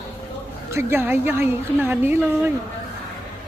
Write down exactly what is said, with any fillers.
ขยายใหญ่ขนาดนี้เลย